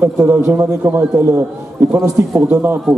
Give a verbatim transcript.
Donc je vais demander comment était le, les pronostics pour demain pour